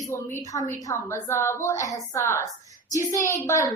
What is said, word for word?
वो मीठा मीठा मजा, वो एहसास जिसे एक बार